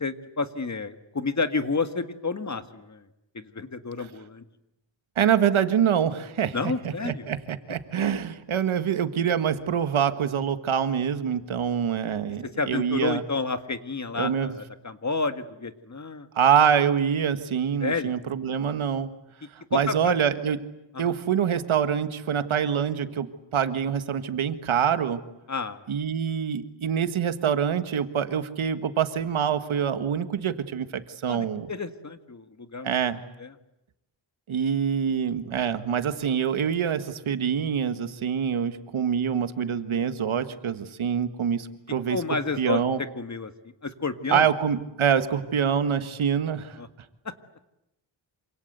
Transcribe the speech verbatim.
É, tipo assim, eh, comida de rua você evitou no máximo, né, aqueles vendedor ambulante. É, na verdade não. Não? Sério? Eu não evi eu queria mais provar coisa local mesmo, então, E você eh, se eu aventurou ia então lá à feirinha eu lá da da Camboja, do Vietnã? Ah, eu ia sim, não tinha Sério? problema não. E e qual que é Mas a co olha, eu eu aham. fui no restaurante, foi na Tailândia que eu paguei um restaurante bem caro, Ah. e e nesse restaurante eu pa eu fiquei eu passei mal, foi a o único dia que eu tive Olha, que infecção. interessante o lugar onde É. é. E é, mas assim, eu eu ia nessas feirinhas, assim, eu comia umas comidas bem exóticas, assim, comi es Que que provei foi o mais exótico que você escorpião. comeu, assim? Ah, Ah, escorpião? eu comi é, escorpião na China. Hã.